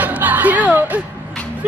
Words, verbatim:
Cute.